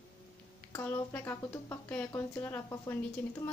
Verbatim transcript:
Kalau flek aku tuh pakai concealer apa foundation itu